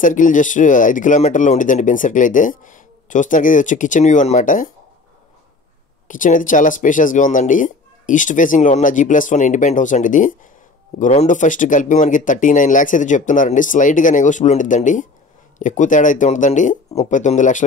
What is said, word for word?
Circle just ఐదు కిలోమీటర్లో ఉండిద్దండి Benz circle అయితే. చూస్తున్నారు కదా, ఇది వచ్చి కిచెన్ వ్యూ అనమాట. కిచెన్ అయితే చాలా స్పేషియస్గా ఉందండి. ఈస్ట్ ఫేసింగ్లో ఉన్న G plus one independent house అండి ఇది. గ్రౌండ్ ఫస్ట్ కలిపి మనకి థర్టీ నైన్ ల్యాక్స్ అయితే చెప్తున్నారండి. స్లైడ్గా నెగోషియబుల్ ఉండిద్దండి, ఎక్కువ తేడా అయితే ఉండదండి. ముప్పై తొమ్మిది లక్షలు